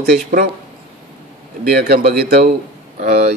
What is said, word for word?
Voltage probe dia akan bagi tahu uh,